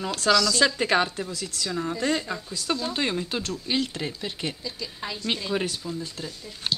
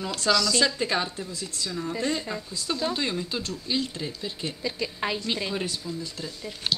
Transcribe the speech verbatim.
No, saranno sì. sette carte posizionate. Perfetto. A questo punto io metto giù il tre perché, perché hai mi tre. corrisponde il tre. Perfetto.